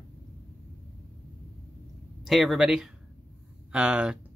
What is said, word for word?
Hey everybody, uh,